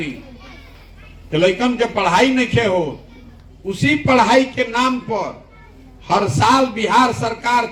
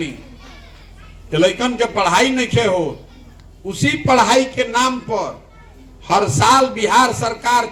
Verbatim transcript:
लड़कन के पढ़ाई नहीं हो, उसी पढ़ाई के नाम पर हर साल बिहार सरकार